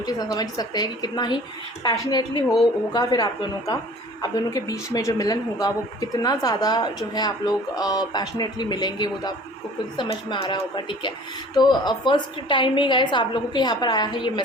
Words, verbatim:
समझ सकते हैं कि कितना ही पैशनेटली हो होगा फिर आप दोनों का, आप दोनों के बीच में जो मिलन होगा वो कितना ज़्यादा जो है आप लोग पैशनेटली मिलेंगे, वो तो आपको खुद समझ में आ रहा होगा। ठीक है, तो फर्स्ट टाइम में गाइस आप लोगों के यहाँ पर आया है ये